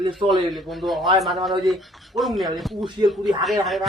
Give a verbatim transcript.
চলে বন্ধু হয় মাঝে মাঝে ওই যে করুন না ওই যে পুকুর শিয়াল পুরি হাগে হাগে